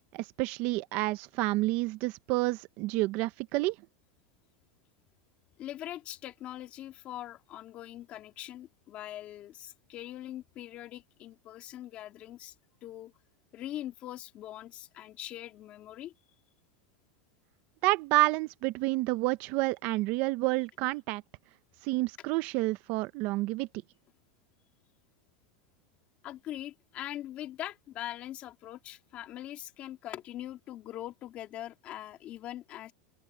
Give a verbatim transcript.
especially as families disperse geographically? Leverage technology for ongoing connection while scheduling periodic in person gatherings to reinforce bonds and shared memory. That balance between the virtual and real world contact seems crucial for longevity. Agreed. And with that balanced approach, families can continue to grow together uh, even as